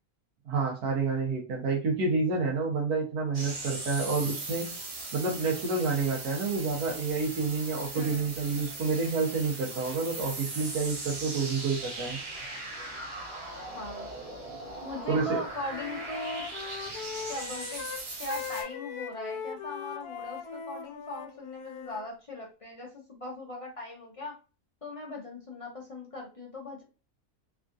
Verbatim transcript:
हाँ, सारे गाने हिट है भाई, क्योंकि रीजन है ना, वो बंदा इतना मेहनत करता है और उसने मतलब नेचुरल गाने गाता है ना, वो ज्यादा एआई ट्यूनिंग या ऑटो ट्यूनिंग का यूज तो मेरे ख्याल से नहीं करता होगा, बट ऑफिशियली क्या यूज करते हो तो भी कोई पता है। हाँ, तो मुझे तो वैसे अकॉर्डिंग टू क्या बोलते, क्या टाइम हो रहा है, कैसा हमारा मूड है, उसके अकॉर्डिंग सॉन्ग सुनने में से ज्यादा अच्छे लगते हैं। जैसे सुबह सुबह का टाइम हो गया तो मैं भजन सुनना पसंद करती हूँ, तो भजन